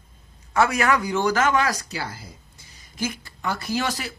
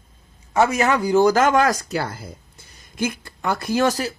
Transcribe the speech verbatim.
अब यहाँ विरोधाभास क्या है कि आँखियों से